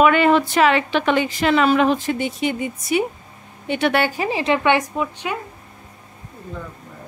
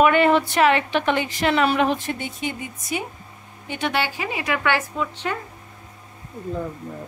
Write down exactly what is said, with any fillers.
পরে হচ্ছে আরেকটা কালেকশন আমরা হচ্ছে দেখিয়ে দিচ্ছি, এটা দেখেন, এটার প্রাইস পড়ছে